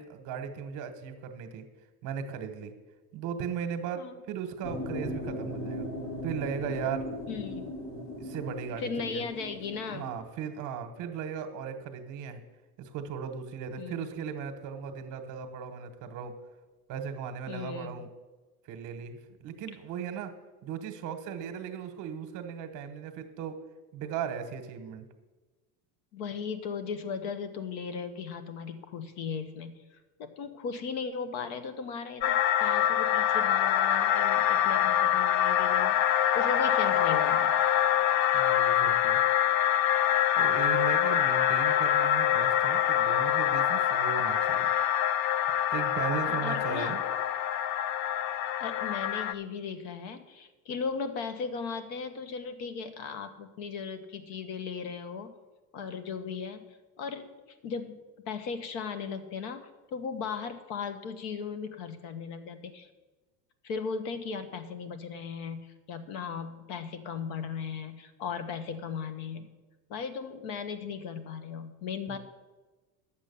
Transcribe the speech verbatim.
गाड़ी थी, मुझे अचीव करनी थी, मैंने खरीद ली। दो तीन महीने बाद हाँ। फिर उसका क्रेज भी खत्म हो जाएगा, फिर लगेगा यार हम्म। इससे बड़ी गाड़ी फिर चाहिए। नहीं आ जाएगी ना। हाँ फिर, हाँ फिर लगेगा और एक खरीदनी है, इसको छोड़ो दूसरी लेते हैं। फिर हम्म। उसके लिए मेहनत करूंगा, दिन रात लगा पड़ा हूँ, मेहनत कर रहा हूँ, पैसे कमाने में लगा पड़ा हूँ, हम्म। फिर ले ली। लेकिन वही है ना, जो चीज़ शौक से ले रहे लेकिन उसको यूज़ करने का टाइम नहीं है, फिर तो बेकार है ऐसी अचीवमेंट। वही तो, जिस वजह से तुम ले रहे हो कि हाँ तुम्हारी खुशी है इसमें, जब तुम खुश ही नहीं हो पा रहे तो तुम्हारा ये सब पैसों के पीछे भागना कि इतने पैसे कमाने के लिए, उसमें कोई सेंस नहीं बनता। वही एग्जैक्टली। तो ये है कि मेंटेन करना है बेस्ट है कि दोनों के बीच में सही होना चाहिए, एक बैलेंस हाँ होना और ना, चाहिए। और मैंने ये भी देखा है कि लोग ना पैसे कमाते हैं तो चलो ठीक है, आप अपनी जरूरत की चीजें ले रहे हो और जो भी है, और जब पैसे एक्स्ट्रा आने लगते हैं ना तो वो बाहर फालतू चीजों में भी खर्च करने लग जाते हैं। फिर बोलते हैं कि यार पैसे नहीं बच रहे हैं, या हाँ, पैसे कम पड़ रहे हैं और पैसे कमाने हैं। भाई तुम मैनेज नहीं कर पा रहे हो, मेन बात